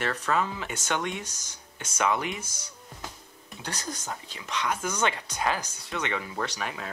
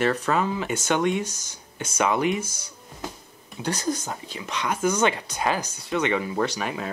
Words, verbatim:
They're from Isalis. Isalis? This is like impossible. This is like a test. This feels like a worst nightmare.